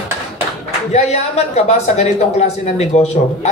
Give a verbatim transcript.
Yayaman ka ba sa ganitong klase ng negosyo?